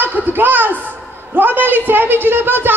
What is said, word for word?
გას, რომელიც ემიჯნება